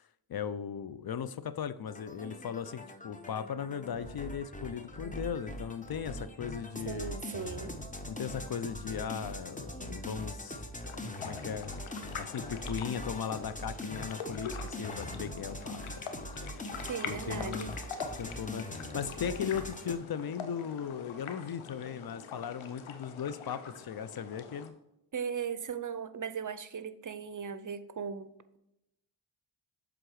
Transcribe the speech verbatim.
É o, eu não sou católico, mas ele falou assim que tipo, o Papa, na verdade, ele é escolhido por Deus, então não tem essa coisa de. Sim, sim. Não tem essa coisa de ah, vamos. Como é que é? Assim, picuinha, tomar lá da cá que nem é na política, assim, pra saber quem é o Papa. Sim, verdade. Mas tem aquele outro filme também do. Eu não vi também, mas falaram muito dos dois papas, se chegasse a ver aquele. Esse eu não, mas eu acho que ele tem a ver com